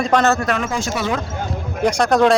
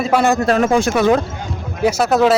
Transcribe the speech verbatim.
पाहणार मित्रांनो, पाहू शकता जोड एकसारखा जोड आहे.